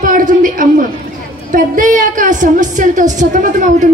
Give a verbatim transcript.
పాడుతుంది అమ్మ. పెద్దయ్యాక సమస్యలతో సతమతం అవుతుంది.